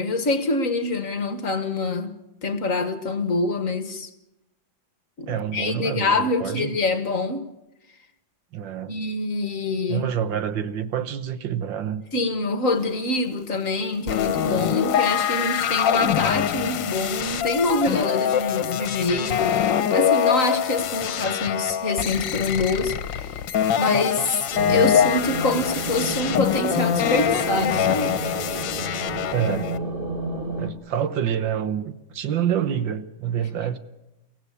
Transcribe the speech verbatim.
Eu sei que o Vini Júnior não tá numa temporada tão boa, mas É um bom é jogador, ele inegável que pode, ele é bom. é, uma E jogada dele ali pode desequilibrar, né? sim, o Rodrigo também, que é muito bom. Enfim, acho que a gente tem um ataque muito bom. Tem bons jogadores de, de meio. Assim, não acho que as contratações recentes foram boas, mas eu sinto como se fosse um potencial desperdiçado. É, é, falta ali, né? O time não deu liga, na verdade.